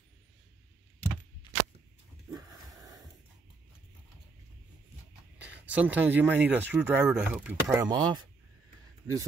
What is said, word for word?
Sometimes you might need a screwdriver to help you pry them off. This